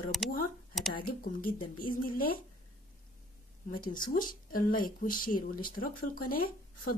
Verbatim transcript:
جربوها هتعجبكم جدا بإذن الله. وما تنسوش اللايك والشير والاشتراك في القناة.